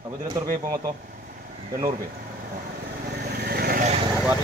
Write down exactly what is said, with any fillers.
അപ്പോൾ ഇതിന് എത്ര രൂപ ഇപ്പോൾ മൊത്തം? എണ്ണൂറ് രൂപ.